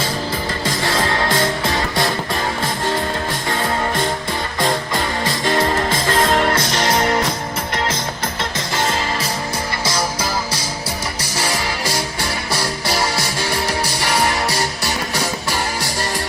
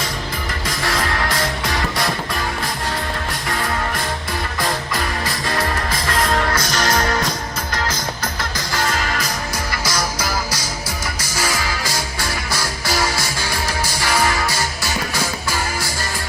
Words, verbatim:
(no speech)